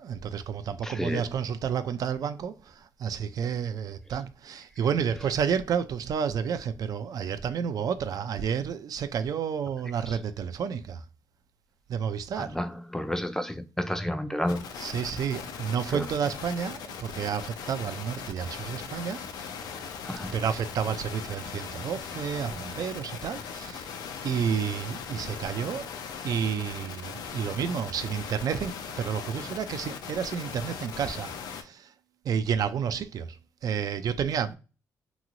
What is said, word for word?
Entonces, como tampoco sí. podías consultar la cuenta del banco, así que eh, tal. Y bueno, y después ayer, claro, tú estabas de viaje, pero ayer también hubo otra. Ayer se cayó la red de Telefónica, de Movistar. Ah, pues ves, esta sí, esta sí que me he enterado. Sí, sí, no fue en toda España, porque ha afectado al norte y al sur de España, pero afectaba al servicio del ciento doce, a bomberos y tal, y, y se cayó, y, y lo mismo, sin internet, en, pero lo curioso era que sin, era sin internet en casa, eh, y en algunos sitios. Eh, yo tenía